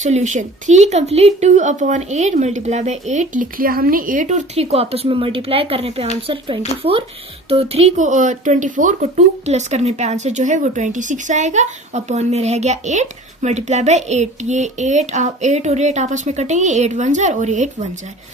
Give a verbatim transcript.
Solution three complete two upon eight multiply by eight लिख लिया हमने। एट और थ्री को आपस में मल्टीप्लाई करने पे आंसर ट्वेंटी फोर, तो थ्री को ट्वेंटी फोर को टू प्लस करने पे आंसर जो है वो ट्वेंटी सिक्स आएगा। अपॉन में रह गया एट मल्टीप्लाई बाय एट, ये एट एट और एट आपस में कटेंगे, एट वन जार और एट वन जार।